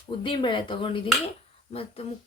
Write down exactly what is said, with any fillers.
ಉದ್ದಿನಬೇಳೆ ತೊಗೊಂಡಿದ್ದೀನಿ ಮತ್ತು